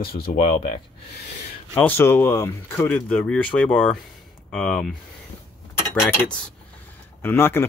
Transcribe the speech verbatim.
This was a while back. I also um, coated the rear sway bar um, brackets, and I'm not going to